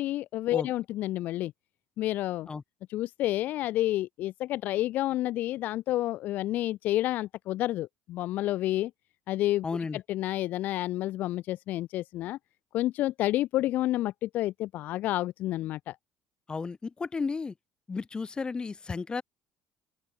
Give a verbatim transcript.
వేరే ఓహ్! ఉంటుందండి మళ్ళీ. మీరు అవును. చూస్తే అది ఇసక డ్రైగా ఉన్నది దాంతో ఇవన్నీ చేయడం అంత కుదరదు. బొమ్మలవి అది గుడి అవునండి. కట్టినా, ఏదైనా యానిమల్స్ బొమ్మ చేసినా, ఏం చేసినా కొంచెం తడి పొడిగా ఉన్న మట్టితో అయితే బాగా ఆగుతుందనమాట. అవును. ఇంకోటండి మీరు చూసారండి ఈ సంక్రాంతి